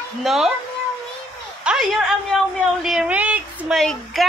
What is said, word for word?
No? Ah, you're a Meow Meow lyrics. My God.